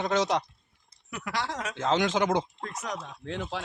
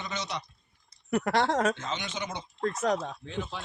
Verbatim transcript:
ಕಡೆ ಹೋತಾ ಯಾವ ನಿಲ್ಸರ ಬಿಡು ಫಿಕ್ಸ್ ಆದ ಮೇನು